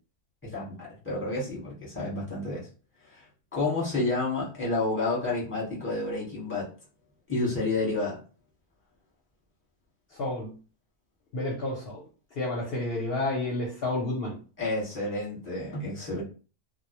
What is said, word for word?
Estás mal, pero creo que sí, porque sabes bastante de eso. ¿Cómo se llama el abogado carismático de Breaking Bad y su serie derivada? Saul. Better Call Saul. Se llama la serie derivada y él es Saul Goodman. Excelente, excelente.